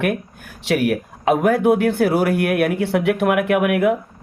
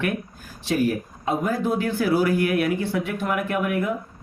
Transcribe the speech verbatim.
okay, चलिए अब वह दो दिन से रो रही है, यानी कि सब्जेक्ट हमारा क्या बनेगा,